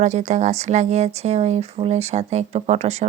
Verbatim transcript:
অপরাজিতা গাছ লাগিয়েছে, ওই ফুলের সাথে একটু ফটোশুট